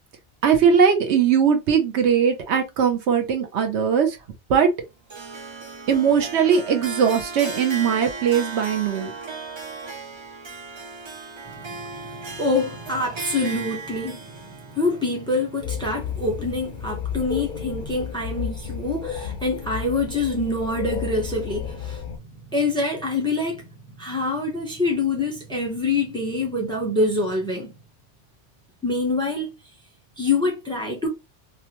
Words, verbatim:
I feel like you would be great at comforting others, but emotionally exhausted in my place by noon. Oh, absolutely. You people would start opening up to me thinking I'm you, and I would just nod aggressively. Instead, I'll be like, how does she do this every day without dissolving? Meanwhile, you would try to